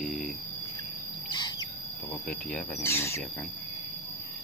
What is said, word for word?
Tokopedia banyak menyediakan